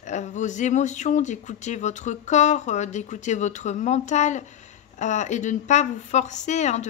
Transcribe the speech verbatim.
euh, vos émotions, d'écouter votre corps, euh, d'écouter votre mental euh, et de ne pas vous forcer, hein, de